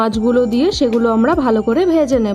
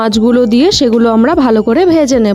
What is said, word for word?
মাছগুলো দিয়ে সেগুলো আমরা ভালো করে ভেজে নেব।